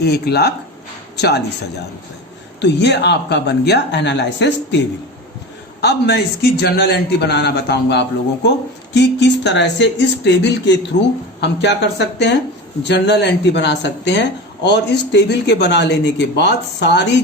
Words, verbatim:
एक लाख चालीस हजार रुपए। तो ये आपका बन गया एनालिसिस टेबल। अब मैं इसकी जर्नल एंट्री बनाना बताऊंगा आप लोगों को कि किस तरह से इस टेबल के थ्रू हम क्या कर सकते हैं, जर्नल एंट्री बना सकते हैं। और इस टेबल के बना लेने के बाद सारी